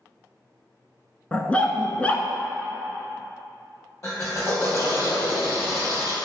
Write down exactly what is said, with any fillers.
(no speech)